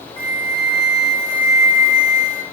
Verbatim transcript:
(no speech)